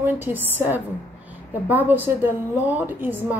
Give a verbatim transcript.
twenty-seven, the Bible said, the Lord is my